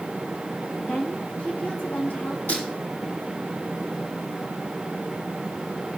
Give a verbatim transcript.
Then keep your hands on top.